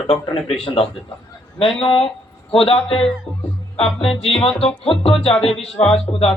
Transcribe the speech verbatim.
Doctor ਨੇ operation ਦੱਸ ਦਿੱਤਾ। ਮੈਨੂੰ ਖੁਦਾ ਤੇ ਆਪਣੇ ਜੀਵਨ ਤੋਂ ਖੁਦ ਤੋਂ ਜ਼ਿਆਦਾ ਵਿਸ਼ਵਾਸ ਖੁਦਾ